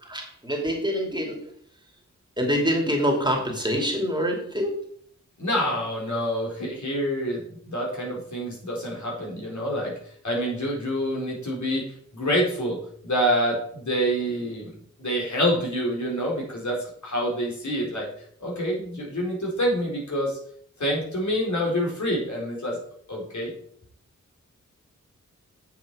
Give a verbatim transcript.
And they didn't get, and they didn't get no compensation or anything. No, no. he- Here, that kind of things doesn't happen. You know, like I mean, you you need to be grateful that they they help you. You know, because that's how they see it. Like, okay, you, you need to thank me because thanks to me now you're free, and it's like okay.